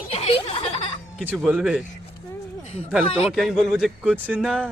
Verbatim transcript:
কিছু বলবে? তাহলে তোমাকে আমি বলবো যে কুছ না